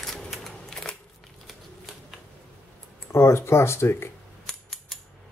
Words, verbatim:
Oh, it's plastic.